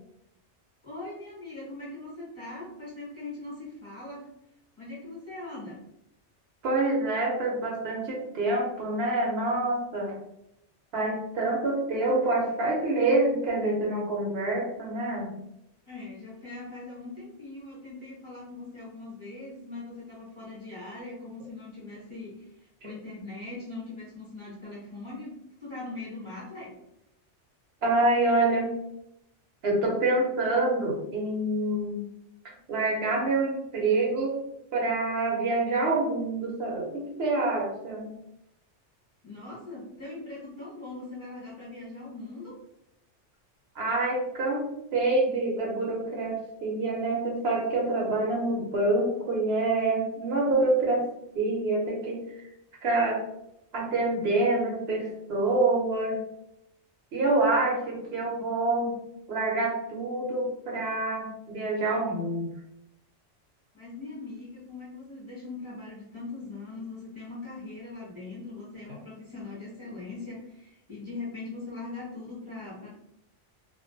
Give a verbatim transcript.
Oi, minha amiga, como é que você tá? Faz tempo que a gente não se fala. Onde é que você anda? Pois é, faz bastante tempo, né? Nossa, faz tanto tempo, acho que faz meses que a gente não conversa, né? É, já fa- faz algum tempinho. Eu tentei falar com você algumas vezes, mas você estava fora de área, como se não tivesse com internet, não tivesse com sinal de telefone. Tu tá no meio do mato, é? Ai, olha, eu tô pensando em largar meu emprego para viajar ao mundo, sabe? O que que você acha? Nossa, teu emprego tão bom, você vai largar para viajar o mundo? Ai, cansei de- da burocracia, né? Você sabe que eu trabalho no banco e é uma burocracia, tem que ficar atendendo as pessoas. E eu acho que eu vou largar tudo para viajar o mundo. Mas, minha amiga, como é que você deixa um trabalho de tantos anos, você tem uma carreira lá dentro, você é uma profissional de excelência e de repente você larga tudo para